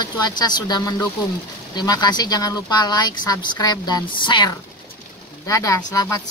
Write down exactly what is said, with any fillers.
Cuaca sudah mendukung. Terima kasih, jangan lupa like, subscribe, dan share. Dadah, selamat